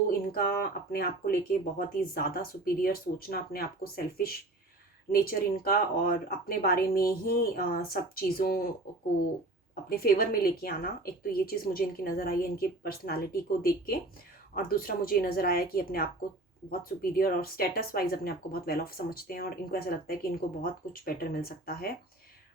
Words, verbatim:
तो इनका अपने आप को लेके बहुत ही ज़्यादा सुपीरियर सोचना, अपने आप को सेल्फिश नेचर इनका, और अपने बारे में ही आ, सब चीज़ों को अपने फेवर में लेके आना। एक तो ये चीज़ मुझे इनकी नज़र आई है इनकी पर्सनालिटी को देख के, और दूसरा मुझे ये नज़र आया कि अपने आप को बहुत सुपीरियर और स्टेटस वाइज अपने आप को बहुत वेल ऑफ समझते हैं, और इनको ऐसा लगता है कि इनको बहुत कुछ बेटर मिल सकता है।